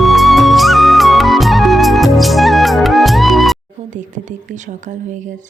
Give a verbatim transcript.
দেখতে দেখতে সকাল হয়ে গেছে।